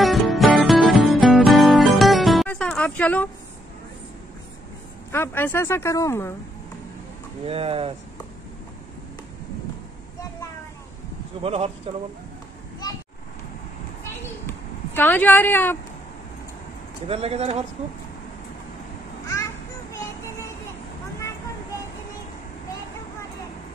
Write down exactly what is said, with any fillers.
ऐसा आप चलो, आप ऐसा ऐसा करो अम्मा। यस बोलो, हर्ष चलो बोलो। कहाँ जा रहे हैं आप? इधर लेके जा रहे हर्ष को?